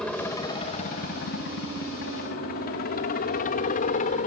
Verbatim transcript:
(no speech)